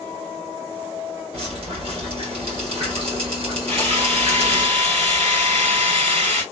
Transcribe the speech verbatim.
(no speech)